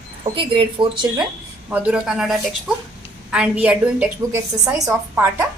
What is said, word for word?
Okay, grade four children, Madhura Kannada textbook, and we are doing textbook exercise of Pata